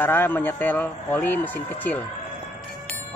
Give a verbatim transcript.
Cara menyetel oli mesin kecil.